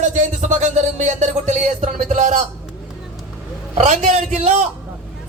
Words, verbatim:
జయంతి శుభాకాంక్షలు మీ అందరికీ తెలియజేస్తున్నాను మిత్రులారా. రంగారెడ్డి జిల్లా